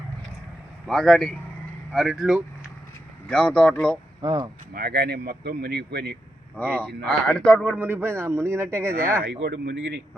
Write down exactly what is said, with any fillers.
మాగాడి అరట్లు జామ తోటలో మాగాని మొత్తం మునిగిపోయినాయి. అరటి తోట కూడా మునిగిపోయింది, మునిగినట్టే కదా. అవి కూడా మునిగినాయి.